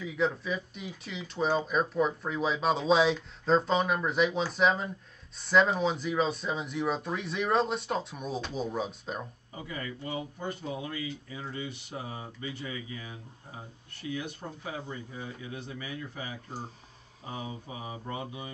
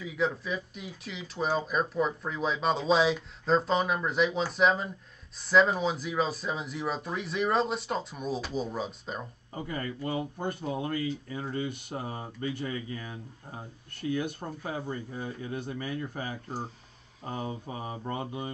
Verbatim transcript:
You go to fifty-two twelve Airport Freeway. By the way, their phone number is eight one seven, seven one zero, seven zero three zero. Let's talk some wool, wool rugs, Daryl. Okay, well, first of all, let me introduce uh, B J again. Uh, she is from Fabrica. It is a manufacturer of uh, broadloom